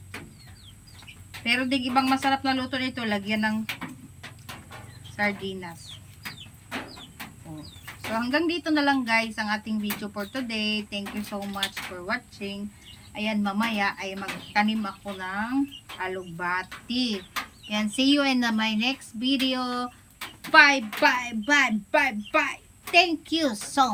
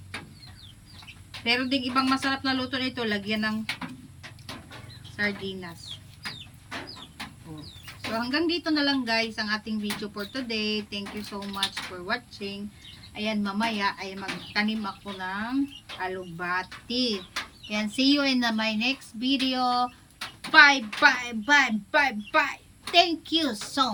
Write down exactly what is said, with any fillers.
Pero dig ibang masarap na luto nito, lagyan ng sardinas. Oh. So hanggang dito na lang guys ang ating video for today. Thank you so much for watching. Ayan, mamaya ay magtanim ako ng alugbati. Ayan, see you in my next video. Bye, bye, bye, bye, bye. Thank you so much.